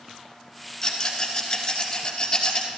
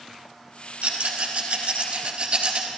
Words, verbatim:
(no speech)